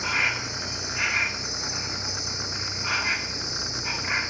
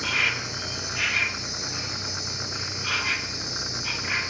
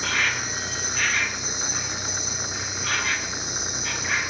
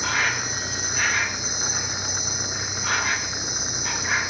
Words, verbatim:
(no speech)